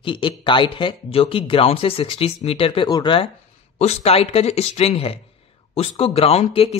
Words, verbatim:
कि एक काइट है जो कि ग्राउंड से साठ मीटर पे उड़ रहा है, उस काइट का जो स्ट्रिंग है उसको ग्राउंड के